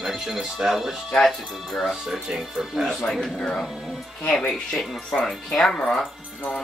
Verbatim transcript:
Connection established? That's a good girl. Searching for password. Who's my good girl? Can't make shit in front of the camera. No one